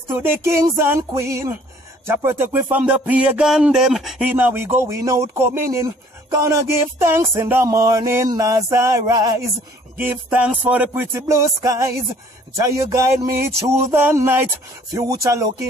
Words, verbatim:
To the kings and queen, Jah protect we from the pagan them. In now we going out, coming in. Gonna give thanks in the morning as I rise. Give thanks for the pretty blue skies. Jah you guide me through the night. Future looking.